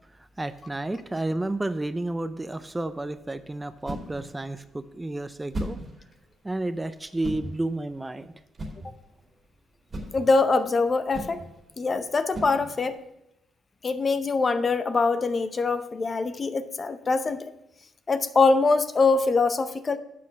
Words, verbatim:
At night, I remember reading about the observer effect in a popular science book years ago, and it actually blew my mind. The observer effect? Yes, that's a part of it. It makes you wonder about the nature of reality itself, doesn't it? It's almost a philosophical.